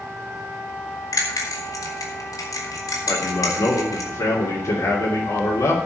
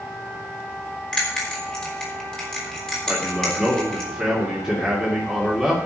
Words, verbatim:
Let me uh, note, Mister Sam, will you intend to have any on or left?